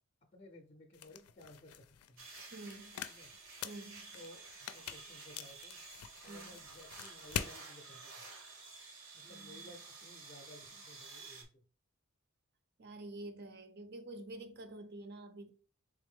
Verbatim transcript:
अपने रेज्यूमे के बारे में क्या आंसर कर सकते हैं। तो क्वेश्चन बताओ तो मतलब मेरी लाइफ कितनी ज़्यादा डिफिकल्ट हो गई है। यार ये तो है, क्योंकि कुछ भी दिक्कत होती है ना, अभी